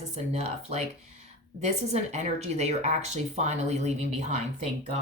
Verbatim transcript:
this enough. Like, this is an energy that you're actually finally leaving behind. Thank God.